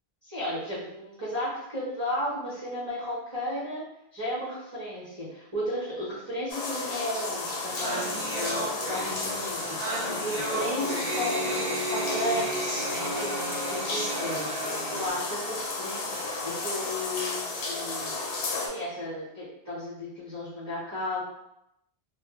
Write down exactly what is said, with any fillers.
Sim, olha, por exemplo, um casaco de cabedal, uma cena meio roqueira, já é uma referência. Outra re referência são neons também, são novos há uns aninhos. E referências são são grandes, são tipo Beatles, sei lá, há tantas referências. Aquele sim, essa que estavas a dizer que temos uns macacau.